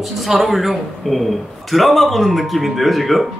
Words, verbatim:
진짜 잘 어울려. 어. 드라마 보는 느낌인데요 지금?